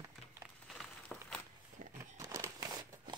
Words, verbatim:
Okay.